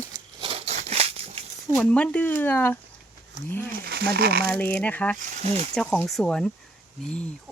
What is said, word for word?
สวนมะเดื่อนี่มะเดื่อมาเลยนะคะนี่เจ้าของสวนนี่